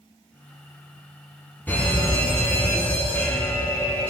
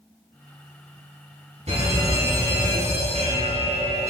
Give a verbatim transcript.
(no speech)